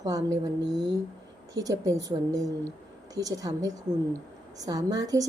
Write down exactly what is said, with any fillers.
ความในวันนี้ที่จะเป็นส่วนหนึ่งที่จะทำให้คุณสามารถที่